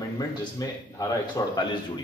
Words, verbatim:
amendment जिसमें धारा एक सौ अड़तालीस जुड़ी